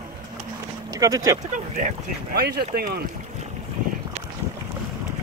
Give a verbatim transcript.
Take out the tip. Why is that thing on it?